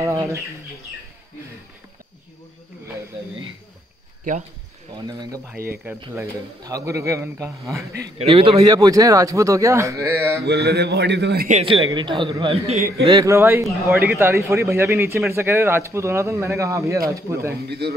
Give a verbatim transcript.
क्या कौन है? मैंने कहा भाई एक अर्थ लग रहा है ठाकुर हो गया। मैंने कहा हाँ। ये भी तो भैया पूछ रहे हैं राजपूत हो क्या? बोल रहे थे बॉडी तुम्हारी ऐसी लग रही ठाकुर वाली। देख लो भाई बॉडी की तारीफ हो रही, भैया भी नीचे मेरे से कह रहे राजपूत होना तुम। मैंने कहा हाँ भैया राजपूत है।